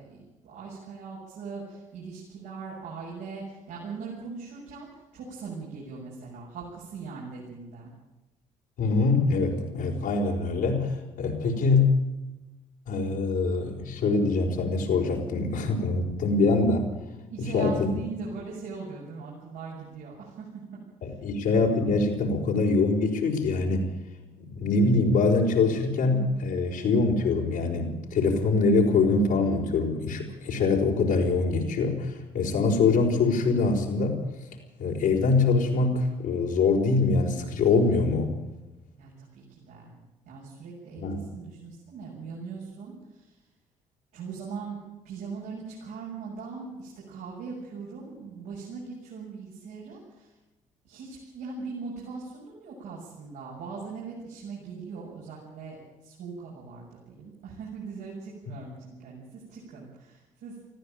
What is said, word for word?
aşk hayatı, ilişkiler, aile, yani onları konuşurken çok samimi geliyor mesela. Haklısın yani dediğinde. Hı hı, evet, evet, aynen öyle. E, peki, e, şöyle diyeceğim, sen ne soracaktın? Unuttum bir anda. İş hayatı İşaretin deyince böyle şey oluyor değil mi? Akıllar gidiyor. iş hayatı gerçekten o kadar yoğun geçiyor ki yani ne bileyim bazen çalışırken e, şeyi unutuyorum yani telefonumu nereye koyduğumu falan unutuyorum. İş, iş hayatı o kadar yoğun geçiyor. Ve sana soracağım soru şuydu aslında. E, evden çalışmak e, zor değil mi? Yani sıkıcı olmuyor mu? Yani tabii ki de. Yani sürekli evdesin, düşünsene. Uyanıyorsun. Çoğu zaman pijamalarını çıkarmadan işte kahve yapıyorum. Başına geçiyorum bilgisayarı. Hiç yani bir motivasyonum yok aslında. Bazen evet işime geliyor. Özellikle soğuk havalarda diyeyim. Dışarı çıkmıyorum çünkü. Hani siz çıkın. Siz